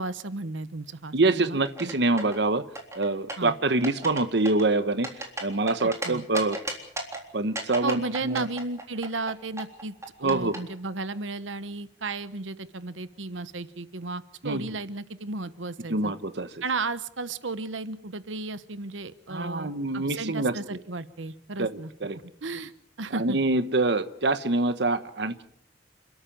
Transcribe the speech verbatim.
असं म्हणणं आहे तुमचं. हां, येस, येस. सिनेमा नक्की सिनेमा बघावं. अ, तो हां. आता रिलीज पण होतोय योगायोगाने. अ, मला असं वाटतं अच्छा. प हो, म्हणजे पंचावन्न नवीन पिढीला ते नक्कीच अ, हो, हो. म्हणजे बघायला मिळेल आणि काय म्हणजे त्याच्यामध्ये थीम असायची किंवा हं, स्टोरी हं. लाईनला किती महत्त्व किती असायचं. महत्वाचं कारण असायचं. आजकाल स्टोरी लाईन कुठेतरी अशी म्हणजे अ, हां, अब्सेंट मिसिंग असते. असल्यासारखी वाटते. खरंच ना. Correct, correct. आणि त त्या सिनेमाचा आणखी